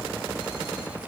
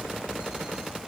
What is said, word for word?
(no speech)